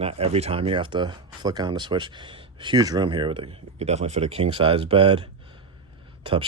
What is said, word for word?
Not every time you have to flick on the switch. Huge room here. With a, you could definitely fit a king size bed. Top